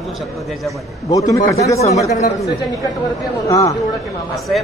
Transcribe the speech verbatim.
शकतो त्याच्यामध्ये भाऊ तुम्ही कशाचे समर्थन करणार? निकटवर्ती असं